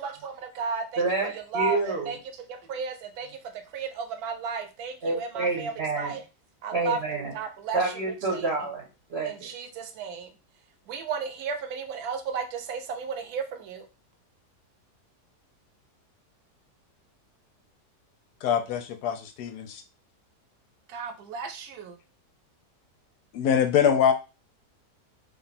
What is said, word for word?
much, woman of God. Thank Bless you for your love. You. And thank you for your prayers. And thank you for decreeing over my life. Thank you and my Amen. Family's life. I Amen. Love you. God bless love you. you too, darling. In you. Jesus' name. We want to hear from anyone else would like to say something. We want to hear from you. God bless you, Apostle Stevens. God bless you. Man, it's been a while.